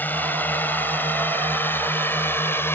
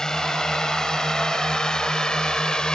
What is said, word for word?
(no speech)